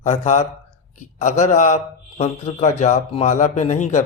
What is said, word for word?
अर्थात कि अगर आप मंत्र का जाप माला पे नहीं कर